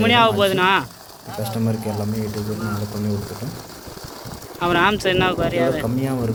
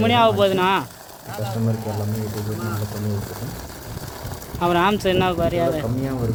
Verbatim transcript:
மணி ஆக போகுதுண்ணா கஸ்டமருக்கு எல்லாமே எட்டு பேர் நாங்கள் பண்ணி கொடுத்துட்டோம். அவர் ஆம்ஸ் என்ன குறையாது கம்மியாகவும்